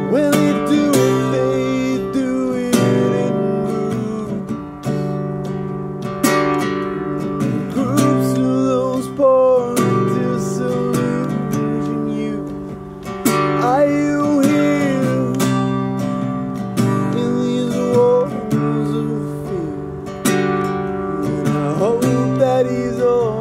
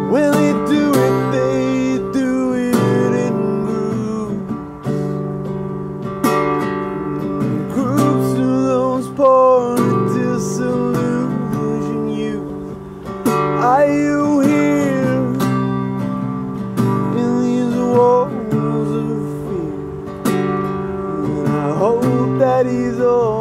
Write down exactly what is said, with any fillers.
Will he do it? They do it in groups. Groups of those poor disillusion you. Are you here in these walls of fear? And I hope that he's all